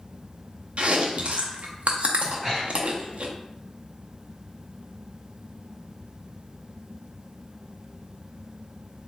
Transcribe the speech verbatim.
(no speech)